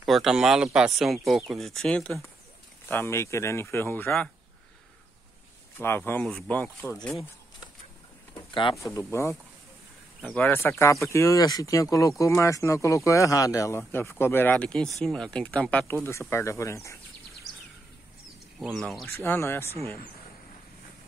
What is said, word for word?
Porta-mala passei um pouco de tinta, tá meio querendo enferrujar. Lavamos os bancos todinho, capa do banco. Agora essa capa aqui a Chiquinha colocou, mas não colocou errado ela. Ela ficou beirada aqui em cima, ela tem que tampar toda essa parte da frente. Ou não? Ah não, é assim mesmo.